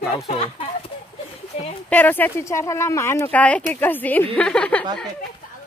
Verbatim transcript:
Aplauso. Pero si achicharra la mano cada vez que cocina. Sí,